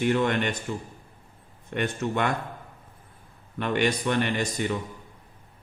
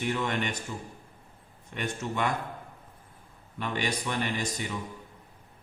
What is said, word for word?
zero and S two. So S two bar. Now S one and S zero.